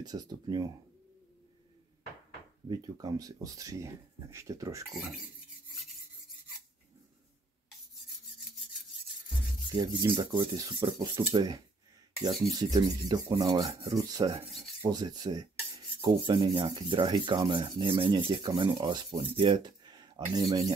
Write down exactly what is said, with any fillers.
třicet stupňů. Vyťukám si ostří ještě trošku. Jak vidím takové ty super postupy, jak musíte mít dokonale ruce v pozici, koupený nějaký drahý kámen, nejméně těch kamenů alespoň pět a nejméně